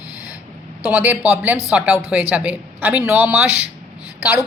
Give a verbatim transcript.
তোমাদের problem sort out হয়ে যাবে। আমি ন মাস কারো